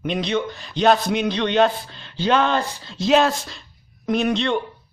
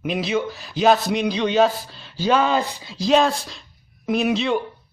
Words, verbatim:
Mingyu, yes, Mingyu, yes, yes, yes, Mingyu.